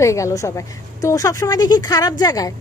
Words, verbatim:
হয়ে গেল সবাই। তো সবসময় দেখি খারাপ জায়গায়